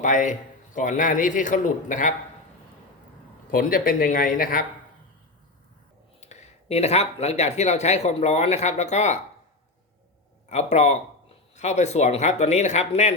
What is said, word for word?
ไปก่อนหน้านี้ที่เขาหลุดนะครับผลจะเป็นยังไงนะครับนี่นะครับหลังจากที่เราใช้ความร้อนนะครับแล้วก็เอาปลอกเข้าไปสวมครับตอนนี้นะครับแน่น